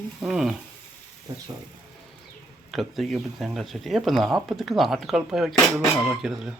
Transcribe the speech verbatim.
ம் கத்திரிக்காய் பற்றி தேங்காய் சட்னி. இப்போ இந்த ஆப்பத்துக்கு இந்த ஆட்டுக்கால் பாய் வைக்கிறது நல்லா வைக்கிறது